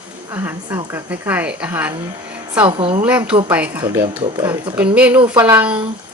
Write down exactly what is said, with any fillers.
อาหารเช้าก็คล้ายๆอาหารเช้าของโรงแรมทั่วไปค่ะโรงแรมทั่วไปก็เป็นเมนูฝรั่ง